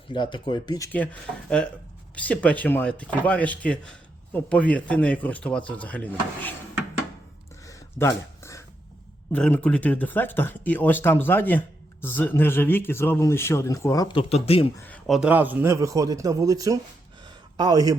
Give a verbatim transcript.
для такої пічки. Всі печі мають такі варішки. Ну, повір, ти нею користуватися взагалі не будеш. Далі. Вермикулітовий дефлектор. І ось там ззаді з нержавійки зроблений ще один короб. Тобто дим одразу не виходить на вулицю, а